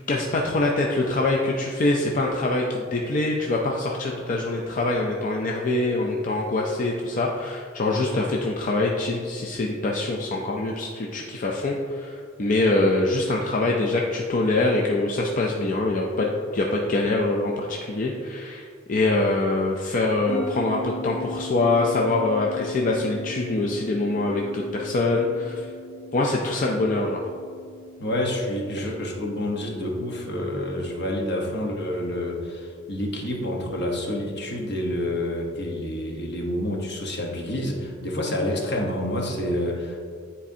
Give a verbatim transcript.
Casse pas trop la tête, le travail que tu fais, c'est pas un travail qui te déplaît, tu vas pas ressortir de ta journée de travail en étant énervé, en étant angoissé, tout ça. Genre juste t'as fait ton travail, chill. Si c'est une passion, c'est encore mieux parce que tu kiffes à fond. Mais euh, juste un travail déjà que tu tolères et que ça se passe bien, il n'y a pas de, y a pas de galère en particulier. Et euh, faire euh, prendre un peu de temps pour soi, savoir euh, apprécier la solitude, mais aussi des moments avec d'autres personnes. Pour moi, c'est tout ça le bonheur. Genre. Ouais, je, suis, je, je rebondis de ouf, euh, je valide à fond le, le, l'équilibre entre la solitude et, le, et les, les moments où tu sociabilises. Des fois, c'est à l'extrême. Hein. Moi, c'est. Euh,